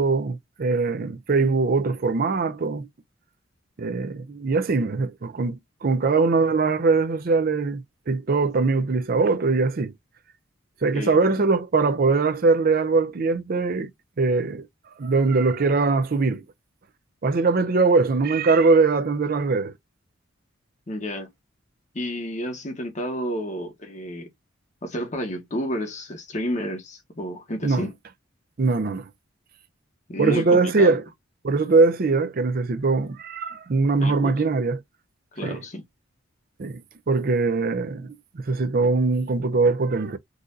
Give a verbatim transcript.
eh, Facebook otro formato, eh, y así, pues, con, con cada una de las redes sociales, TikTok también utiliza otro y así. O sea, hay que sabérselos para poder hacerle algo al cliente eh, donde lo quiera subir. Básicamente yo hago eso, no me encargo de atender las redes. Ya. ¿Y has intentado eh, hacer para youtubers, streamers o gente No, así? no, no, no. Por eso Muy te decía, complicado. por eso te decía que necesito una mejor Ayuda. maquinaria, Claro, sí, sí. sí, porque necesito un computador potente.